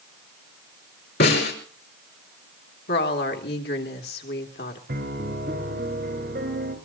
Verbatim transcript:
For all our eagerness, we thought